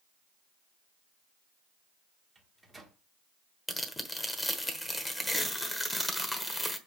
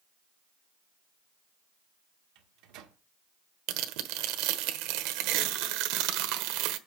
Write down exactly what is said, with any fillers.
(no speech)